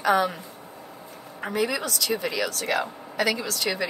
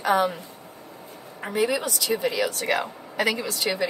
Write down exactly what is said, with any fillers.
um, or maybe it was two videos ago. I think it was two videos